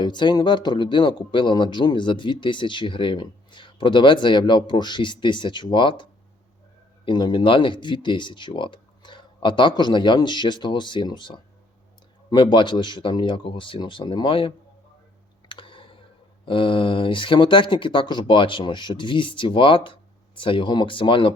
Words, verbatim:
Цей інвертор людина купила на Джумі за дві тисячі гривень. Продавець заявляв про шість тисяч ватт і номінальних дві тисячі ватт. А також наявність чистого синуса. Ми бачили, що там ніякого синуса немає. Із схемотехніки також бачимо, що двісті ватт – це його максимальна